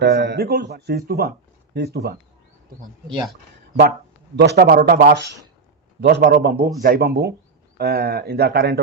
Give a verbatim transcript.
Uh, because she is Tufan. He is Tufan. Tufan. Yeah. But দশটা বারোটা বাঁশ, দশ বারো bamboo, jai bamboo uh, in the current